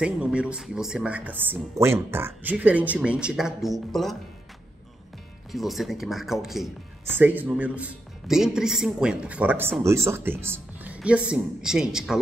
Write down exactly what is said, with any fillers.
cem números e você marca cinquenta. Diferentemente da dupla, que você tem que marcar o quê? seis números dentre cinquenta, fora que são dois sorteios. E assim, gente, a